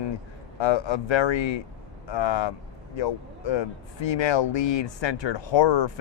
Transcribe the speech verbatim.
a, a very uh, you know uh, female lead centered horror film.